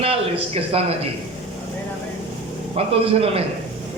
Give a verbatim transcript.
que están allí. ¿Cuántos dicen amén?